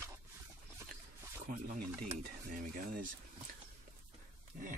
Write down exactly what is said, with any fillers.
Quite long indeed. There we go. There's yeah,